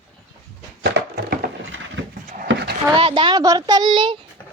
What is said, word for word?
હવે દાણ ભરતલ લે